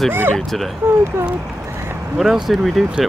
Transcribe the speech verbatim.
What did we do today? Oh god. What else did we do today?